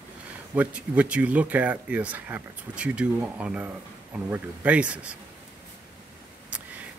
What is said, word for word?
What what you look at is habits, what you do on a on a regular basis.